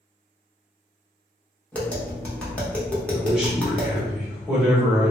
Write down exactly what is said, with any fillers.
I wish you were happy. Whatever I